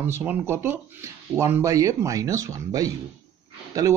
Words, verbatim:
সমান কত one by F minus one by you. তাহলে